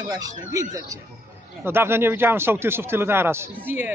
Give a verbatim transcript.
Właśnie, widzę cię. No dawno nie widziałem sołtysów tylu naraz. Zje.